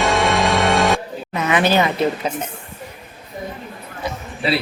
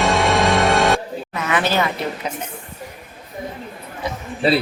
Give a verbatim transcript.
മാമിന് കാട്ടി കൊടുക്കണ്ടേ.